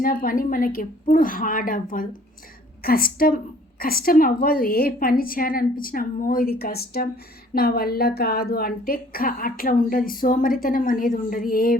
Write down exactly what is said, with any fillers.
చిన్న పని మనకి ఎప్పుడు హార్డ్ అవ్వదు, కష్టం కష్టం అవ్వదు. ఏ పని చేయాలనిపించిన అమ్మో ఇది కష్టం నా వల్ల కాదు అంటే క అట్లా ఉండదు. సోమరితనం అనేది ఉండదు. ఏ